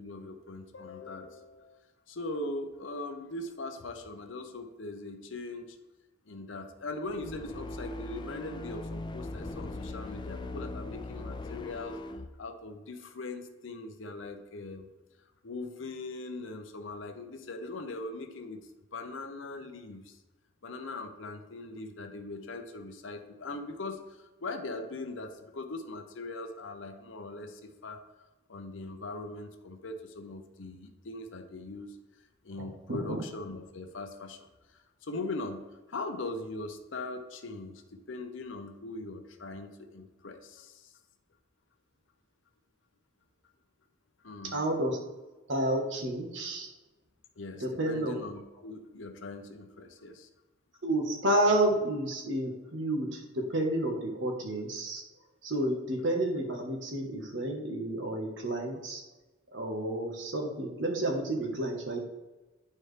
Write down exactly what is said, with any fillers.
love your points on that. So um, this fast fashion, I just hope there's a change in that. And when you said this upcycling, it reminded me of some posts I saw on social media. People that are making materials out of different things. They are like uh, woven. Um, some are like this. Uh, this one they were making with banana leaves, banana and plantain leaves that they were trying to recycle. And because why they are doing that is because those materials are like more or less safer on the environment compared to some of the things that they use in production of uh, fast fashion. So moving on, how does your style change depending on who you're trying to impress? How does style change Yes, depending depending on on who you're trying to impress. Yes. so style is a fluid depending on the audience. So depending if I'm meeting a friend a- or a client or something, let me say I'm meeting a client, right?